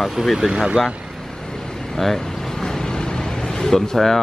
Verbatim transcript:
Quý vị tỉnh Hà Giang. Đấy. Tuấn sẽ